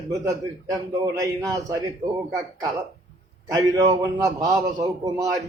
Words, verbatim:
అద్భుత దృశ్యంలోనైనా సరితూక కల కవిలో ఉన్న భావ సౌకుమారి